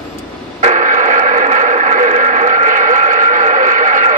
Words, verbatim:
(no speech)